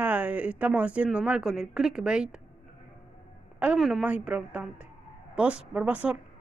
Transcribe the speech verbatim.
Ah, estamos haciendo mal con el clickbait. Hagámoslo más importante. Vos, Barbasor.